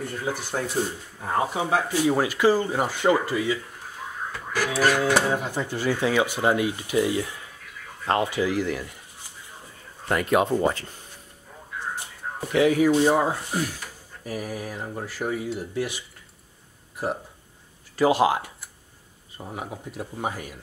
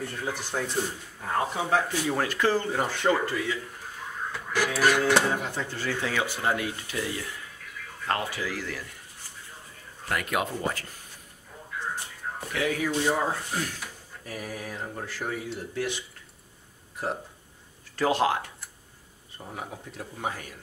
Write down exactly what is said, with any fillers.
Just let this thing cool. Now, I'll come back to you when it's cooled and I'll show it to you. And if I think there's anything else that I need to tell you, I'll tell you then. Thank y'all for watching. Okay, here we are. And I'm going to show you the bisque cup. Still hot, so I'm not going to pick it up with my hand.